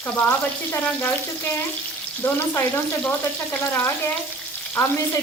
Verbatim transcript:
कबाब अच्छी तरह गल चुके हैं, दोनों साइडों से बहुत अच्छा कलर आ गया है। अब मैं इसे